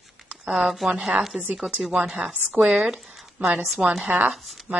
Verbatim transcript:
of one half is equal to one half squared minus one half minus